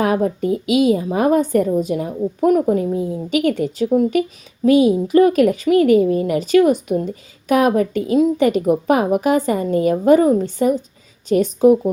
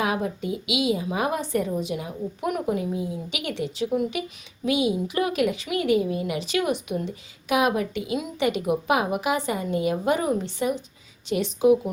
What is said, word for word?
కాబట్టి ఈ అమావాస్య రోజున ఉప్పును కొని మీ ఇంటికి తెచ్చుకుంటే మీ ఇంట్లోకి లక్ష్మీదేవి నడిచి వస్తుంది. కాబట్టి ఇంతటి గొప్ప అవకాశాన్ని ఎవ్వరూ మిస్ చేసుకోకుండా